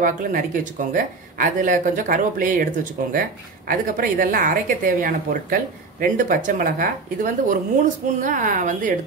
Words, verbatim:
வாக்கில் நறுக்கி வச்சுக்கோங்க. அதில் கொஞ்சம் கருவேப்பிலையை எடுத்து வச்சுக்கோங்க. அதுக்கப்புறம் இதெல்லாம் அரைக்க தேவையான பொருட்கள் ரெண்டு பச்சை மிளகாய், இது வந்து ஒரு மூணு ஸ்பூன் தான் வந்து எடுத்து